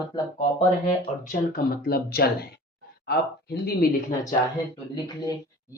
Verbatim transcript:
मतलब कॉपर है और जल का मतलब जल है। आप हिंदी में लिखना चाहें तो लिख लें